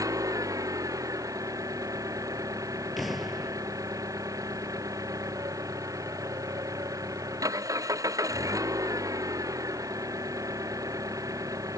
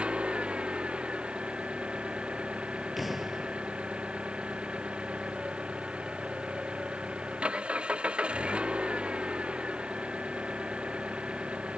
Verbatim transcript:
(no speech)